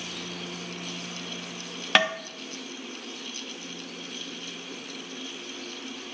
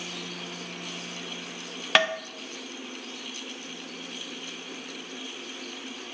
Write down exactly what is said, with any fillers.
(no speech)